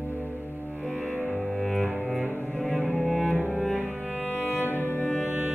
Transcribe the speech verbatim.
(no speech)